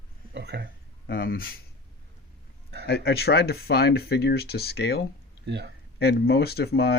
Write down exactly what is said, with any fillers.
Okay. Um, I, I tried to find figures to scale. Yeah. And most of my